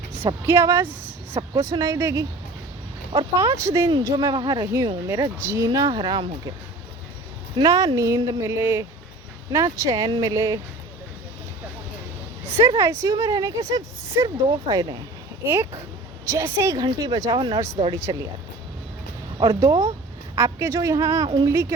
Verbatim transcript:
सबकी आवाज़ सबको सुनाई देगी। और पाँच दिन जो मैं वहाँ रही हूँ, मेरा जीना हराम हो गया। ना नींद मिले, ना चैन मिले। सिर्फ आईसीयू में रहने के सिर्फ सिर्फ दो फ़ायदे हैं। एक, जैसे ही घंटी बजाओ नर्स दौड़ी चली आती, और दो, आपके जो यहाँ उंगली के